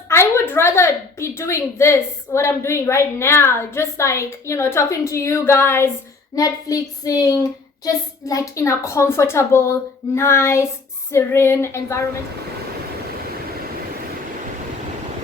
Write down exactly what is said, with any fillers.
I would rather be doing this, what I'm doing right now, just like, you know, talking to you guys, Netflixing, just like in a comfortable, nice, serene environment.